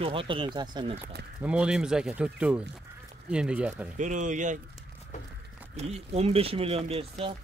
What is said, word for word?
Xotirim sassandan chiqadi. Nima deymiz aka? to'rtovini. Endi gapiring. To'rtovga o'n besh million bersa